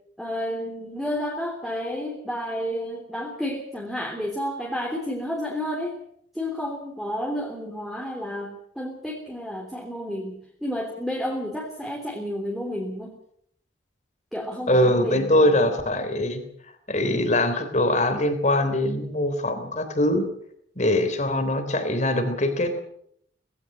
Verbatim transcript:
ờ, đưa ra các cái bài đóng kịch chẳng hạn để cho cái bài thuyết trình nó hấp dẫn hơn ấy, chứ không có lượng hóa hay là phân tích hay là chạy mô hình. Nhưng mà bên ông thì chắc sẽ chạy nhiều về mô hình đúng không, kiểu không có Ừ, bên về. tôi là phải, phải làm các đồ án liên quan đến mô phỏng các thứ để cho nó chạy ra được một cái kết.